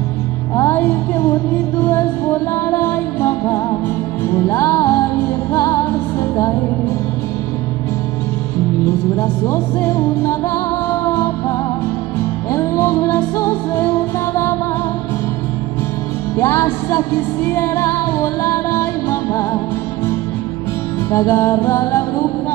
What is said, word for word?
Ay, qué bonito es volar, ay mamá, volar y dejarse caer en los brazos de una dama, en los brazos de una dama, que hasta quisiera volar, ay mamá, te agarra la bruja.